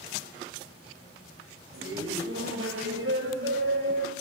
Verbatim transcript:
(no speech)